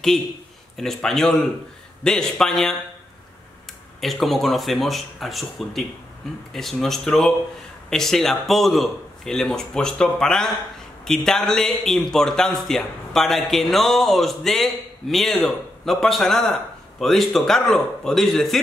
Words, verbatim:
Aquí, en español de España, es como conocemos al subjuntivo. Es nuestro, es el apodo que le hemos puesto para quitarle importancia, para que no os dé miedo. No pasa nada, podéis tocarlo, podéis decirlo.